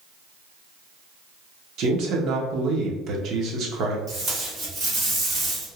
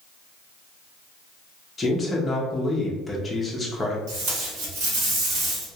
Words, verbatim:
James had not believed that Jesus Christ